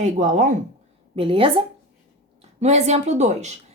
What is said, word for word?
é igual a um, beleza? No exemplo dois,